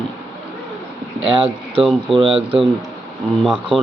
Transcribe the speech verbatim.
একদম পুরো একদম মাখন।